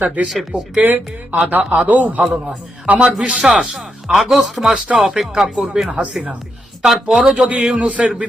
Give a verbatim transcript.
তা দেশের পক্ষে আদা আদৌ ভালো নয়। আমার বিশ্বাস আগস্ট মাসটা অপেক্ষা করবেন হাসিনা, তারপরও যদি ইউনূসের